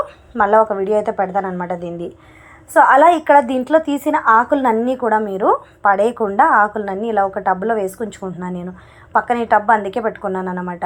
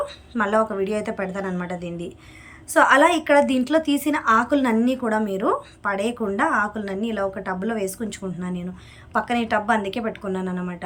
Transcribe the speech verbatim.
మళ్ళీ ఒక వీడియో అయితే పెడతానమాట దీన్ని. సో అలా ఇక్కడ దీంట్లో తీసిన ఆకులన్నీ కూడా మీరు పడేయకుండా ఆకులన్నీ ఇలా ఒక టబ్లో వేసుకుంటున్నాను నేను. పక్కన ఈ టబ్ అందుకే పెట్టుకున్నాను అనమాట.